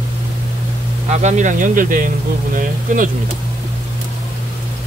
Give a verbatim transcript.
아감이랑 연결되어 있는 부분을 끊어줍니다.